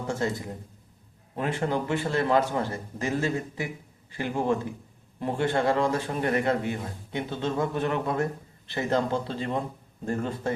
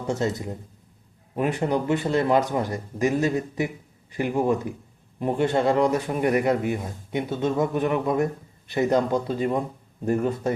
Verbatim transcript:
ক্ষমতা চাইছিলেন। উনিশশো নব্বই সালের মার্চ মাসে দিল্লি ভিত্তিক শিল্পপতি মুকেশ আগারওয়ালের সঙ্গে রেখার বিয়ে হয়, কিন্তু দুর্ভাগ্যজনকভাবে সেই দাম্পত্য জীবন দীর্ঘস্থায়ী